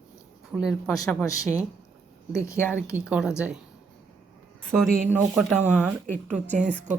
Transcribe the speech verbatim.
ফুলের পাশাপাশি দেখি আর কি করা যায়। সরি, নৌকাটা আমার একটু চেঞ্জ